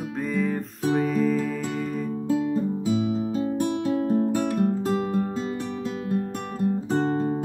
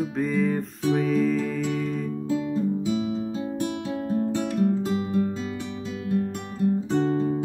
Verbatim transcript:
be free.